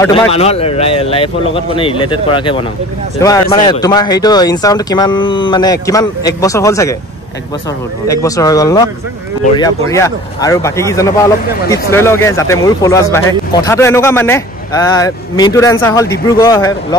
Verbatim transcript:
আৰু তোমাৰ মানুহৰ লাইফৰ লগত মানে ৰিলেটেড কৰাকে বনাও তোমাৰ মানে তোমাৰ হেইটো ইনষ্টাগ্ৰামটো কিমান মানে কিমান এক বছৰ হ'ল চাগে এক বছৰ হ'ল এক বছৰ হৈ গ'ল ন বঢ়িয়া বঢ়িয়া আৰু বাকি কি জনবা অলপ টিপছ লৈ লগে যাতে মোৰ ফলোৱাৰ্স বাঢ়ে কথাটো এনেকুৱা মানে মিন্টু ডান্সাৰ হল ডিব্ৰুগড় হয়